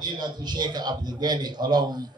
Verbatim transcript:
Ìlàtú Sheikh Abdulgani ọlọ́run